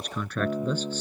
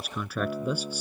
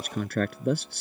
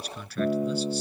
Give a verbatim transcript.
contract with us.